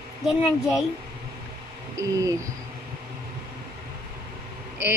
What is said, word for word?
Yan ang J? E.